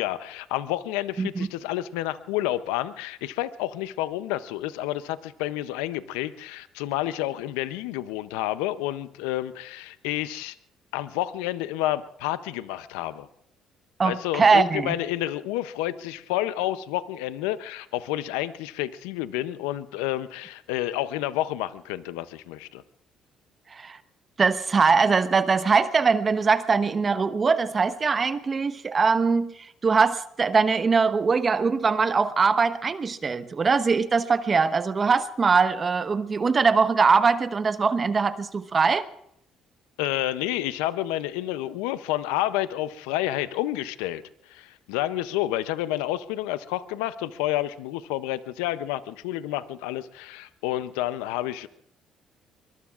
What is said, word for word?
Ja, am Wochenende fühlt sich Mhm. das alles mehr nach Urlaub an. Ich weiß auch nicht, warum das so ist, aber das hat sich bei mir so eingeprägt, zumal ich ja auch in Berlin gewohnt habe und ähm, ich am Wochenende immer Party gemacht habe. Weißt du, und irgendwie Okay. meine innere Uhr freut sich voll aufs Wochenende, obwohl ich eigentlich flexibel bin und ähm, äh, auch in der Woche machen könnte, was ich möchte. Das, hei- also das, das heißt ja, wenn, wenn du sagst, deine innere Uhr, das heißt ja eigentlich, ähm, du hast deine innere Uhr ja irgendwann mal auf Arbeit eingestellt, oder? Sehe ich das verkehrt? Also du hast mal äh, irgendwie unter der Woche gearbeitet und das Wochenende hattest du frei? Äh, nee, ich habe meine innere Uhr von Arbeit auf Freiheit umgestellt. Sagen wir es so, weil ich habe ja meine Ausbildung als Koch gemacht und vorher habe ich ein berufsvorbereitendes Jahr gemacht und Schule gemacht und alles. Und dann habe ich